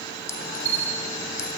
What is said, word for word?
(no speech)